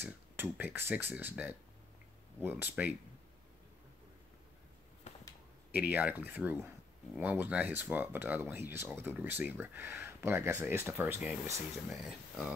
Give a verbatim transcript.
two pick sixes that Wilton Speight idiotically threw. One was not his fault, but the other one he just overthrew the receiver. But like I said, it's the first game of the season, man. Uh,